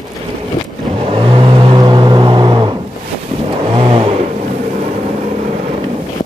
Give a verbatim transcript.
(no speech)